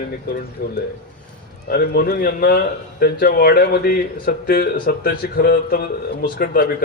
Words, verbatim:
करून ठेवलंय आणि म्हणून यांना त्यांच्या वाड्यामध्ये सत्य सत्याची खरं तर मुस्कटदाबी